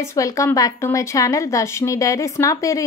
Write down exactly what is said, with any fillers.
Welcome back to my channel Darshini Diaries. నా పేరు